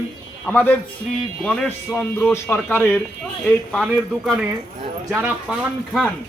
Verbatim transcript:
আমাদের শ্রী গণেশ চন্দ্র সরকারের এই পানের দোকানে যারা পান খান